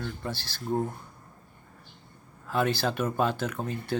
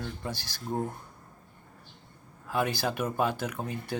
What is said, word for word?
Francis Go, Harry Sator Pater commented